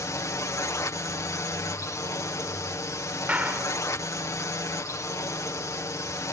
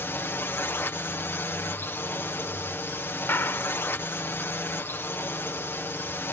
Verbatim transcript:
(no speech)